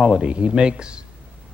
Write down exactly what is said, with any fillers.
quality. He makes